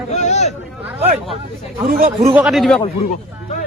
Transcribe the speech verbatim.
ফুৰুক ফুৰুক কাটি দিবা কল ফুৰুক